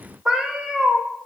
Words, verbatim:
(no speech)